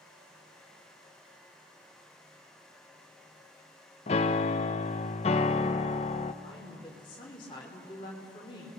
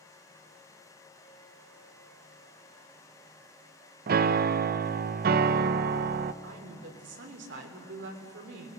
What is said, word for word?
The sunny side would be left for me.